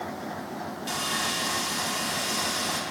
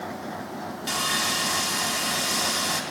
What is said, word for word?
(no speech)